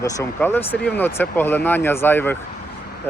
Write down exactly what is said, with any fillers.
до шумку, але все рівно це поглинання зайвих